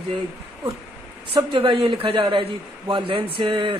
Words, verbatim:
और सब जगह ये लिखा जा रहा है जी वालिदैन से